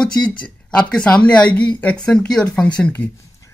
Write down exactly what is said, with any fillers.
वो चीज आपके सामने आएगी एक्शन की और फंक्शन की।